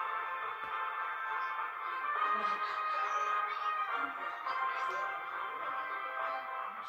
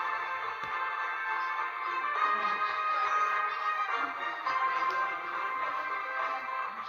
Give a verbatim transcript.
(no speech)